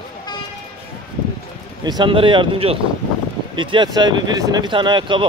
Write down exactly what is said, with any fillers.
İnsanlara yardımcı ol. İhtiyaç sahibi birisine bir tane ayakkabı